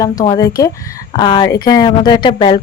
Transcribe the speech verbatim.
তোমাদেরকে। আর এখানে আমাদের একটা ব্যালকনি